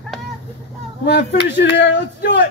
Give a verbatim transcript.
Come on, finish it here. Let's do it.